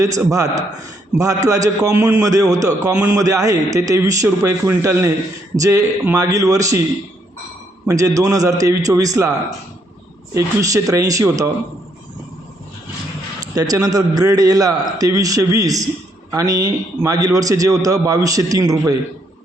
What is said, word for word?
तेच भात भातला जे कॉमनमध्ये होतं कॉमनमध्ये आहे ते तेवीसशे रुपये क्विंटलने, जे मागील वर्षी म्हणजे दोन हजार तेवीस चोवीसला एकवीसशे त्र्याऐंशी होतं. त्याच्यानंतर ग्रेड एला तेवीसशे वीस आणि मागील वर्षी जे होतं बावीसशे तीन रुपये.